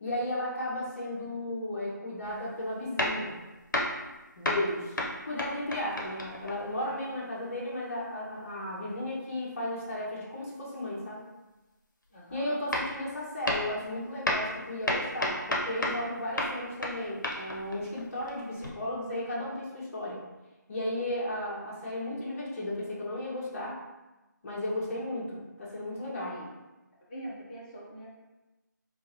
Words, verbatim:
E aí ela acaba sendo é, cuidada pela vizinha deles. Cuidada entre aspas, né? Ela mora mesmo na casa dele, mas a, a, a vizinha que faz as tarefas como se fosse mãe, sabe? Uhum. E aí eu tô assistindo essa série, eu acho muito legal, acho que tu ia gostar, porque eles jogam várias coisas também. Um escritório de psicólogos, aí cada um tem sua história. E aí a, a série é muito divertida, eu pensei que eu não ia gostar, mas eu gostei muito, tá sendo muito legal. Vem, a pessoa, né?